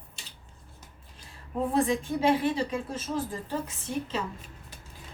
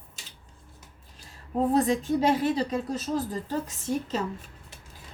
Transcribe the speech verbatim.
Vous vous êtes libéré de quelque chose de toxique.